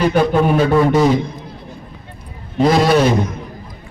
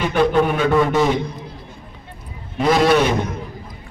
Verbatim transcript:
తత్వం ఉన్నటువంటి ఏరియా ఇది.